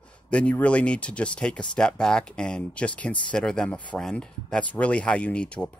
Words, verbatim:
then you really need to just take a step back and just consider them a friend. That's really how you need to approach